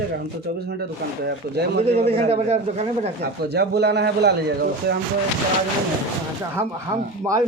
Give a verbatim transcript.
हम तो चौबीस घंटे दुकान पे है, आपको जब चौबीस घंटे बजा दुकान में बैठा आपको जब बुलाना है बुला लीजिएगा, उससे हमको इतना नहीं है। अच्छा हम हम माल